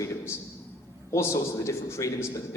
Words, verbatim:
freedoms. All sorts of the different freedoms, but